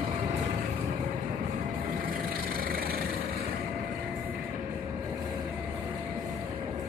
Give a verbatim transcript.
(no speech)